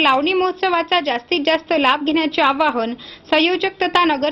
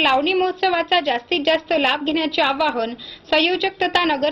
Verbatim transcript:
लावणी महोत्सवाचा जास्तीत जास्त लाभ घेण्याचे आवाहन संयोजक तथा नगर